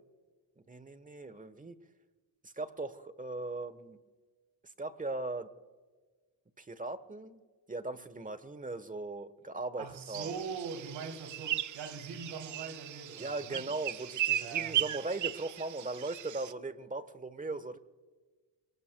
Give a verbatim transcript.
Ne, ne, ne, wie? Es gab doch, ähm, es gab ja Piraten, die ja dann für die Marine so Ach gearbeitet so, haben. du meinst das so, ja, die sieben Samurai daneben oder Ja, was, ne? genau, wo sich diese sieben Ja, Samurai getroffen haben und dann läuft er da so neben Bartholomew so